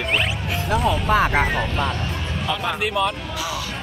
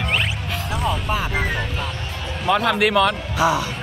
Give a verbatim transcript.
แล้วหอมมากอ่ะมอนทำดีมอน